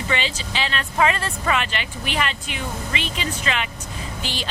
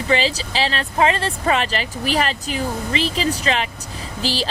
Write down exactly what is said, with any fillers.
bridge, and as part of this project we had to reconstruct the